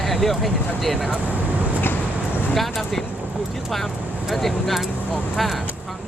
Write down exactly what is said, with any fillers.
แอเรียลให้เห็นชัดเจนนะครับการตัดสินอยู่ที่ความชัดเจนของการออกท่าความ